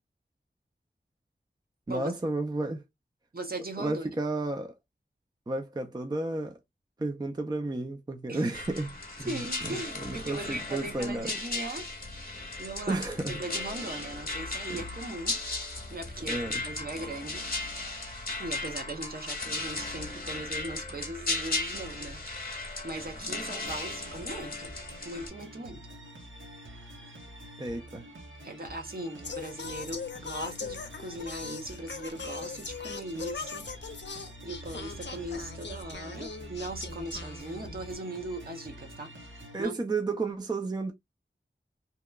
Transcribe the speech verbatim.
Ou você, Nossa, mas vai, você é de vai Rondônia? ficar, vai ficar toda pergunta pra mim, porque Sim, eu não porque você consigo está pensar em tentando nada. adivinhar. Vamos lá, você é de Rondônia, não sei se aí é comum, né? Porque o É. Brasil é grande. E apesar da gente achar que a gente sempre come as mesmas coisas, às vezes não, né? Mas aqui em São Paulo se come muito. Muito, muito, muito. Eita. É da- assim, o brasileiro gosta de cozinhar isso, o brasileiro gosta de comer isso. E o paulista come isso toda hora. Não se come sozinho. Eu tô resumindo as dicas, tá? Não, Esse do, do como sozinho.